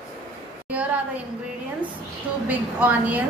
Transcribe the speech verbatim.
Here are the ingredients: two big onions,